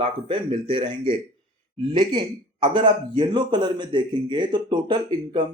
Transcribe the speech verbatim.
लाख रुपए मिलते रहेंगे। लेकिन अगर आप येलो कलर में देखेंगे तो टोटल इनकम